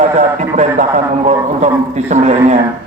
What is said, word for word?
Tim dan bahkan untuk disembelihnya.